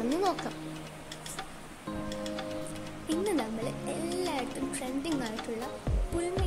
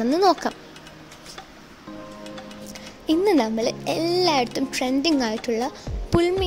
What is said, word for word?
ഒന്ന് നോക്കാം. ഇന്ന് നമ്മൾ എല്ലായിടത്തും ട്രെൻഡിങ് ആയിട്ടുള്ള പുൽമീൻ